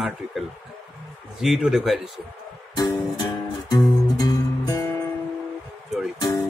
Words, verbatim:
Article জিটো দেখুৱাই দিছো।